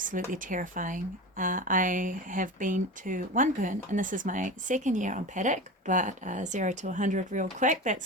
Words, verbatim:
absolutely terrifying. Uh, I have been to one burn, and this is my second year on paddock, but uh, zero to one hundred real quick, that's